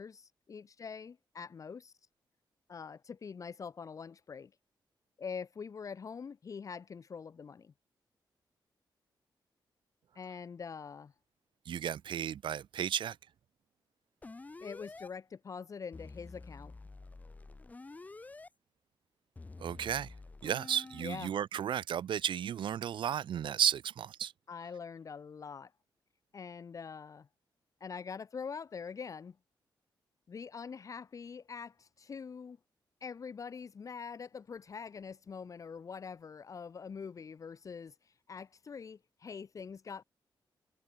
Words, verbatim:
each day at most uh, to feed myself on a lunch break. If we were at home, he had control of the money. And uh, you got paid by a paycheck? It was direct deposit into his account. Okay. Yes, you, yeah. you are correct. I'll bet you you learned a lot in that six months. I learned a lot. And uh, and I got to throw out there again, the unhappy act two, everybody's mad at the protagonist moment or whatever of a movie versus act three, hey, things got